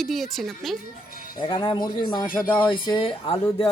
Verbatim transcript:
দিয়েছেন আপনি? এখানে মুরগির মাংস দেওয়া হয়েছে, আলু দেওয়া